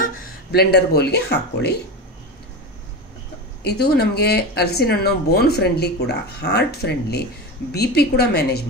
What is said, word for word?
Blender ಬೌಲ್ಗೆ ಹಾಕ್ಕೊಳ್ಳಿ. ಇದು ನಮಗೆ ಹಲಸಿನ ಹಣ್ಣು ಬೋನ್ ಫ್ರೆಂಡ್ಲಿ ಕೂಡ, ಹಾರ್ಟ್ ಫ್ರೆಂಡ್ಲಿ, ಬಿ ಪಿ ಕೂಡ ಮ್ಯಾನೇಜ್